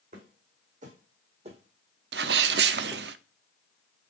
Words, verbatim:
(no speech)